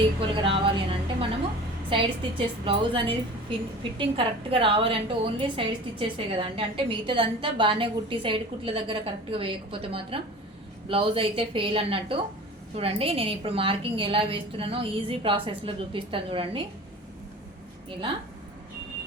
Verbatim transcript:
ఈక్వల్గా రావాలి అని అంటే మనము సైడ్ స్టిచ్చెస్ బ్లౌజ్ అనేది ఫిట్టింగ్ కరెక్ట్గా రావాలి అంటే ఓన్లీ సైడ్ స్టిచ్చెసే కదండి. అంటే మిగతాదంతా బాగానే కుట్టి సైడ్ కుట్ల దగ్గర కరెక్ట్గా వేయకపోతే మాత్రం బ్లౌజ్ అయితే ఫెయిల్ అన్నట్టు. చూడండి నేను ఇప్పుడు మార్కింగ్ ఎలా వేస్తున్నానో ఈజీ ప్రాసెస్లో చూపిస్తాను చూడండి. ఇలా